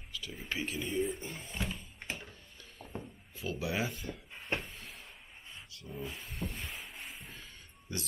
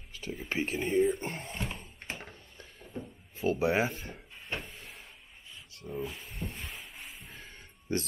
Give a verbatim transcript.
Let's take a peek in here. Full bath. So this